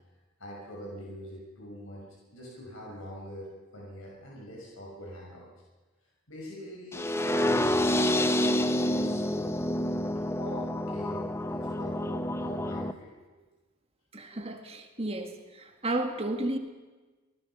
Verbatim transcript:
I probably use it too much just to have longer, funnier, and less awkward hangouts. Basically, it's game instead of a mind read. Yes, I would totally